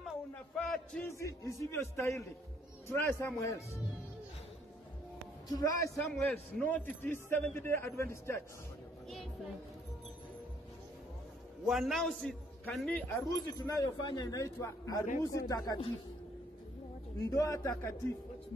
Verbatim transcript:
Kama unafaa chizi isivyo stahili, try somewhere else. Try somewhere else, not this Seventh Day Adventist Church. Wanausi kani harusi tunayofanya inaitwa harusi takatifu. Ndoa takatifu.